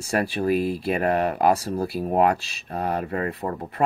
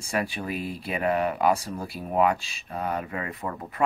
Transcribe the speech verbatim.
essentially get a awesome looking watch uh, at a very affordable price.